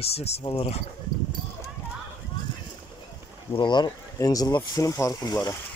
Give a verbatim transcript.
Sıralara. Buralar Angel Laffy'nin parkurları.